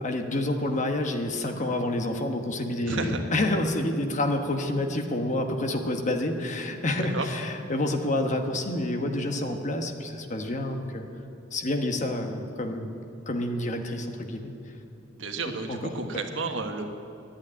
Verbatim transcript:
Allez, deux ans pour le mariage et cinq ans avant les enfants, donc on s'est mis des on s'est mis des trames approximatifs pour voir à peu près sur quoi se baser. D'accord. Mais bon, ça pourrait être raccourci, mais ouais, déjà c'est en place et puis ça se passe bien, donc heu, c'est bien qu'il y ait ça, heu, comme comme ligne directrice entre guillemets. Bien sûr, donc du coup, Encore concrètement, heu, le